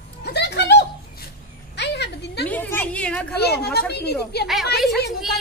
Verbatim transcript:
ꯐꯖꯅ ꯈꯜꯂꯨ ꯑꯩ ꯍꯥꯏꯕꯗꯤ ꯅꯪ ꯌꯦꯡꯉ ꯈꯜꯂꯣ ꯃꯁꯛꯁꯤꯡꯗꯣ ꯑꯩ ꯑꯩꯈꯣꯏ ꯁꯛꯁꯤꯡ